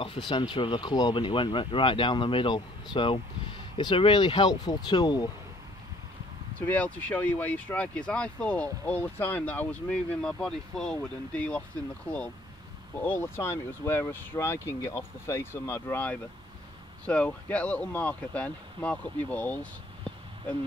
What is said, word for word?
off the centre of the club and it went right down the middle. So it's a really helpful tool to be able to show you where your strike is. I thought all the time that I was moving my body forward and de-lofting the club, but all the time it was where I was striking it off the face of my driver. So get a little marker pen, mark up your balls, and